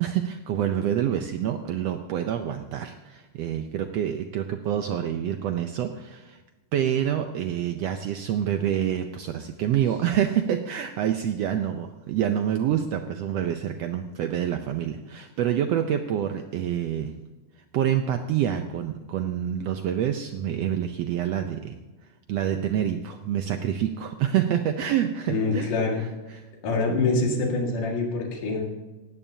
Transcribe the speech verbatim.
como el bebé del vecino, lo puedo aguantar. Eh, creo que, creo que puedo sobrevivir con eso. Pero eh, ya si es un bebé, pues ahora sí que mío, ahí sí ya no, ya no me gusta, pues un bebé cercano, un bebé de la familia. Pero yo creo que por, eh, por empatía con, con los bebés, me elegiría la de, la de tener hijo, me sacrifico. Mm, claro. Ahora me hiciste pensar ahí porque